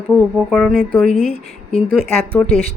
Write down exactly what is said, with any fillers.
উপকরণে তৈরি কিন্তু এত টেস্টি।